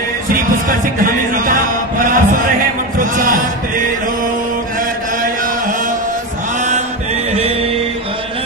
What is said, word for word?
श्री पुष्कर सिंह धामी जी का, और आप सुन रहे हैं मंत्रोच्चार।